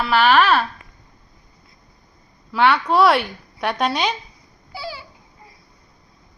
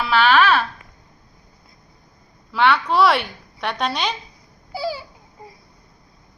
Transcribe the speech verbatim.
মা মা কই তাতানে